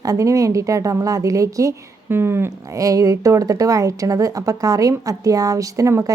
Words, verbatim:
അതിന് വേണ്ടിയിട്ടാട്ടോ നമ്മൾ അതിലേക്ക് ഇട്ട് കൊടുത്തിട്ട് വഴറ്റണത്. അപ്പോൾ കറിയും അത്യാവശ്യത്തിന് നമുക്ക്